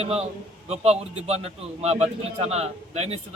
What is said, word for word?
గొప్ప వృద్ధి అన్నట్టు మా బతుకులు చాలా దయనీయ